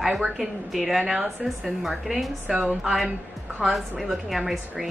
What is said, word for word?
I work in data analysis and marketing, so I'm constantly looking at my screen